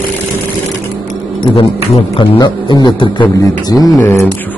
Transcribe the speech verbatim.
إذا ما بقى لنا إلا تركب لي الدين نشوف